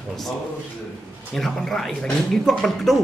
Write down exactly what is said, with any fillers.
Nhìn học bằng rại là những những con bằng tu